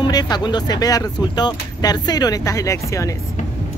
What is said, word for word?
Facundo Cepeda resultó tercero en estas elecciones.